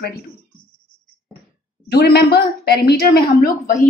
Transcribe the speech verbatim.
twenty-two. Do remember, perimeter में हम लोग वही